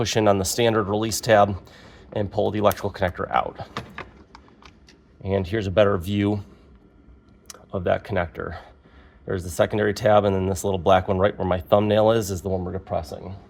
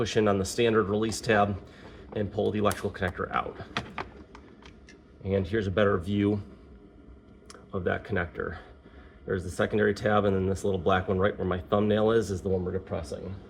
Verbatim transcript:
push in on the standard release tab and pull the electrical connector out. And here's a better view of that connector. There's the secondary tab, and then this little black one right where my thumbnail is, is the one we're depressing.